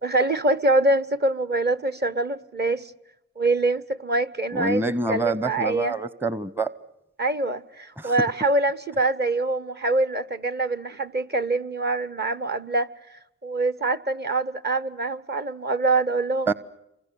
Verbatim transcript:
بخلي اخواتي يقعدوا يمسكوا الموبايلات ويشغلوا الفلاش، واللي يمسك مايك كأنه عايز والنجمة بقى يتكلم داخلة بقى معايا. ريد كاربت بقى. ايوه، واحاول امشي بقى زيهم، واحاول اتجنب ان حد يكلمني واعمل معاه مقابلة. وساعات تانية اقعد اعمل معاهم فعلا مقابلة واقعد اقول لهم